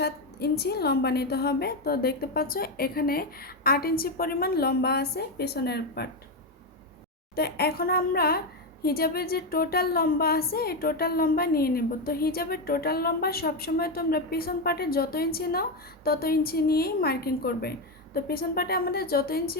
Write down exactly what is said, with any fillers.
সাত ইঞ্চি লম্বা নিতে হবে। তো দেখতে পাচ্ছ এখানে আট ইঞ্চি পরিমাণ লম্বা আছে পেছনের পার্ট। তো এখন আমরা হিজাবের যে টোটাল লম্বা আছে এই টোটাল লম্বা নিয়ে নেব। তো হিজাবের টোটাল লম্বা সবসময় তোমরা পিছন পার্টে যত ইঞ্চি নাও তত ইঞ্চি নিয়েই মার্কিং করবে। তো পিছন পার্টে আমাদের যত ইঞ্চি